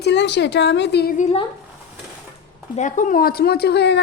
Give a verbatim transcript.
ছিলাম সেটা আমি দিয়ে দিলাম। দেখো মচমচে হয়ে গেছে।